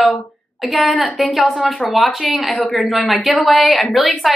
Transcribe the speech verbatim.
So again, thank y'all so much for watching. I hope you're enjoying my giveaway. I'm really excited